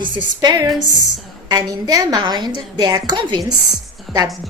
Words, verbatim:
This is parents, and in their mind, they are convinced that